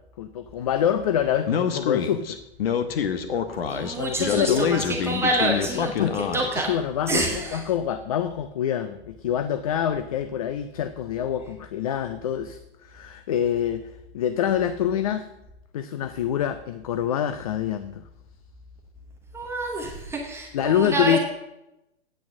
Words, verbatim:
Con, con valor, pero a la vez no screams, no tears or cries, just a laser beam between your fucking eyes. Sí, bueno, vas, vas con, vamos con cuidado, esquivando cables que hay por ahí, charcos de agua congeladas, todo eso. Eh, detrás de las turbinas ves una figura encorvada jadeando. La luz de tu